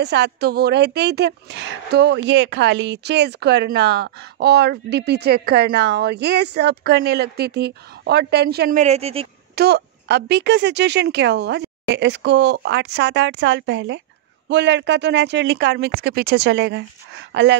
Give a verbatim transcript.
साथ तो वो रहते ही थे। तो ये खाली चेज़ करना और डीपी चेक करना और ये सब करने लगती थी और टेंशन में रहती थी। तो अभी का सिचुएशन क्या हुआ, इसको आठ सात आठ साल पहले वो लड़का तो नेचुरली कार्मिक्स के पीछे चले गए, अलग